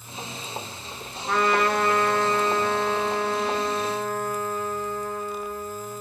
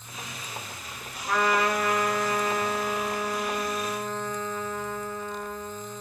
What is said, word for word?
(no speech)